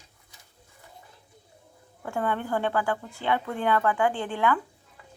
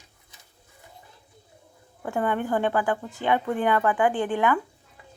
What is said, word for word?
প্রথমে আমি ধনে পাতা কুচি আর পুদিনা পাতা দিয়ে দিলাম।